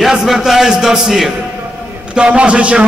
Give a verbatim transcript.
Я звертаюсь до всіх, хто може чергувати.